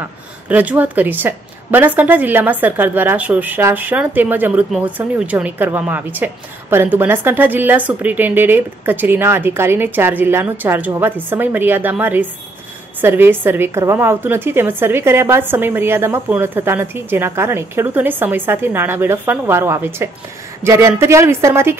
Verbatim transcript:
રજૂઆત કરી છે। બનાસકાંઠા જિલ્લામાં સરકાર દ્વારા સુશાસન તેમજ અમૃત મહોત્સવની ઉજવણી કરવામાં આવી છે, પરંતુ બનાસકાંઠા જિલ્લા સુપ્રિન્ટેન્ડન્ટે કચેરીના અધિકારીને ચાર જિલ્લાનો ચાર્જ હોવાથી સમય મર્યાદામાં રીસ સર્વે સર્વે કરવામાં આવતું નથી, તેમજ સર્વે કર્યા બાદ સમય મર્યાદામાં પૂર્ણ થતા નથી, જેના કારણે ખેડૂતોને સમય સાથે નાણાં વેડફવાનો વારો આવે છે। જ્યારે અંતરિયાળ વિસ્તારમાંથી